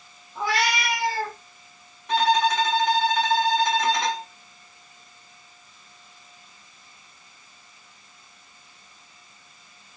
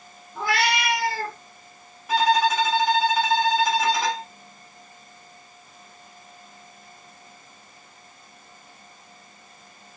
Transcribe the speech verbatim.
(no speech)